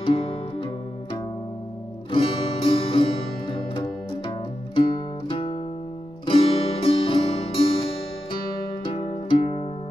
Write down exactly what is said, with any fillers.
(no speech)